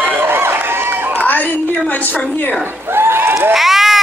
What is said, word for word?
I didn't hear much from here.